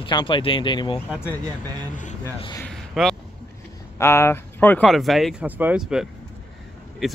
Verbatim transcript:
You can't play D and D anymore. That's it, yeah, banned, yeah. Well, uh, probably kind of vague, I suppose, but